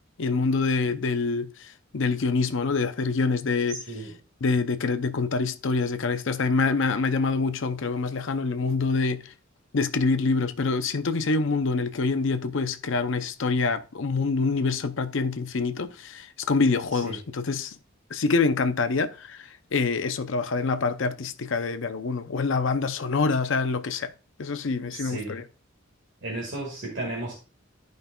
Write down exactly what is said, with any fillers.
y el mundo de- del, del guionismo, ¿no? De hacer guiones, de, Sí, de, de, cre- de contar historias, de crear historias. También me, ha me ha- me ha llamado mucho, aunque lo veo más lejano, el mundo de, de escribir libros. Pero siento que si hay un mundo en el que hoy en día tú puedes crear una historia, un mundo, un universo prácticamente infinito, es con videojuegos. sí. Entonces, sí que me encantaría eh, eso, trabajar en la parte artística de, de alguno, o en la banda sonora, o sea, en lo que sea. Eso sí, me- sí me Sí, gustaría. en eso sí tenemos.